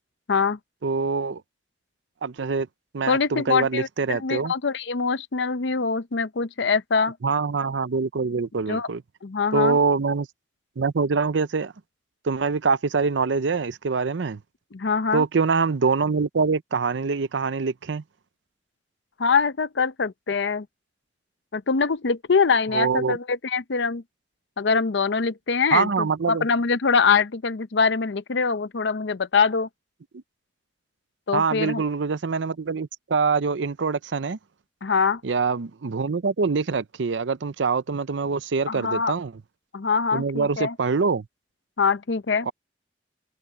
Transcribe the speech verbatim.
हाँ। तो अब जैसे मैं थोड़ी सी तुम कई बार लिखते मोटिवेशन रहते भी हो। हो, थोड़ी इमोशनल भी हो उसमें कुछ ऐसा हाँ हाँ हाँ, बिल्कुल बिल्कुल जो। बिल्कुल। हाँ हाँ। तो मैं मैं सोच रहा हूँ कि जैसे तुम्हें भी काफी सारी नॉलेज है इसके बारे में, हाँ हाँ। तो क्यों ना हम दोनों मिलकर एक कहानी लि- ये कहानी लिखें। हाँ ऐसा कर सकते हैं। पर तुमने कुछ लिखी है लाइन, ऐसा कर तो लेते हैं फिर हम। अगर हम दोनों लिखते हाँ हैं तो हाँ तुम मतलब, अपना मुझे थोड़ा आर्टिकल जिस बारे में लिख रहे हो वो थोड़ा मुझे बता दो। तो हाँ फिर हम। बिल्कुल बिल्कुल, जैसे मैंने मतलब इसका जो इंट्रोडक्शन है हाँ या भूमिका तो लिख रखी है, अगर तुम चाहो तो मैं तुम्हें वो शेयर कर हाँ। देता हूँ। हाँ हाँ तुम एक बार ठीक उसे है। पढ़ लो। हाँ ठीक है।